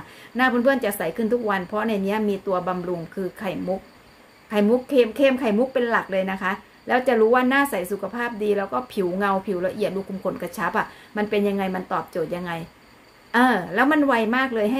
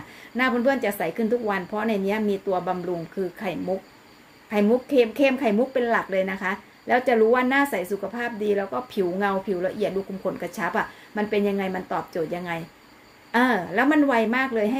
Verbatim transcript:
หน้าเพื่อนๆจะใสขึ้นทุกวันเพราะในนี้มีตัวบำรุงคือไข่มุกไข่มุกเค็มเข้มไข่มุกเป็นหลักเลยนะคะแล้วจะรู้ว่าหน้าใสสุขภาพดีแล้วก็ผิวเงาผิวละเอียดดูคุมขนกระชับอ่ะมันเป็นยังไงมันตอบโจทย์ยังไงเออแล้วมันไวมากเลยให้